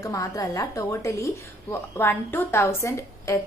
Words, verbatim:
മാത്രമല്ല totally one two thousand